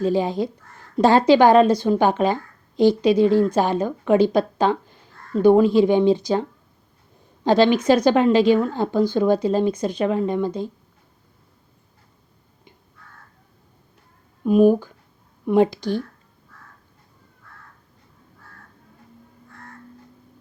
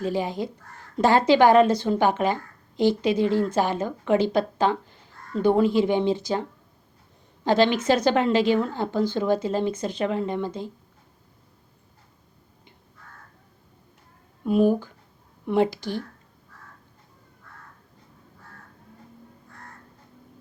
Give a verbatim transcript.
घेतलेले आहेत. दहा ते बारा लसूण पाकळ्या, एक ते दीड इंच आलं, कढीपत्ता, दोन हिरव्या मिरच्या. आता मिक्सरचं भांडं घेऊन आपण सुरुवातीला मिक्सरच्या भांड्यामध्ये मूग, मटकी,